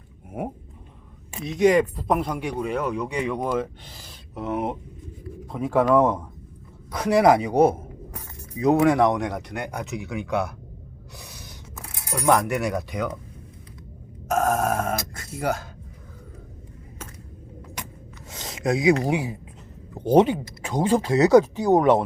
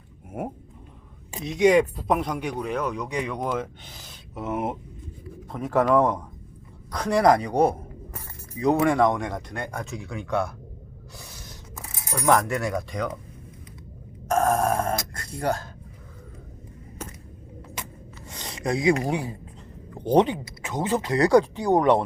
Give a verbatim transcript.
어? 이게 북방산개구리예요. 요게 요거 어 보니까는 큰 애는 아니고 요번에 나온 애 같은 애. 아 저기 그러니까 얼마 안 된 애 같아요. 아 크기가 야 이게 우리 어디 저기서부터 여기까지 뛰어 올라오네.